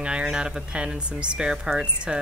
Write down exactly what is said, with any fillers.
iron out of a pen and some spare parts to